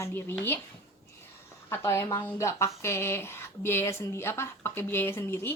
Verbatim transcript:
mandiri atau emang nggak pakai biaya sendiri apa pakai biaya sendiri,